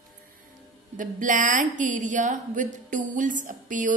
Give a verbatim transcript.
The blank area with tools appears